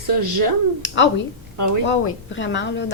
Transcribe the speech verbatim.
Ça jeune? Ah oui. Ah oui? Ah oui, vraiment, là.